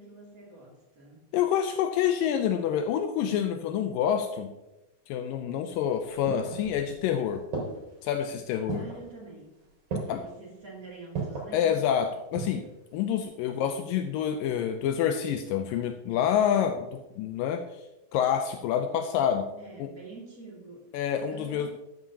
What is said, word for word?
você gosta? Eu gosto de qualquer gênero, na verdade. O único gênero que eu não gosto, que eu não, não sou fã assim, é de terror. Sabe esses terror? Ah, eu também. Esses sangrentos, É, né? exato. Assim, um dos. Eu gosto de, do, eh, do Exorcista, um filme lá, do- né, clássico, lá do passado. É, Um, bem antigo. é um dos Eu meus.